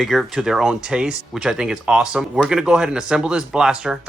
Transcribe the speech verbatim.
bigger to their own taste, which I think is awesome. We're gonna go ahead and assemble this blaster.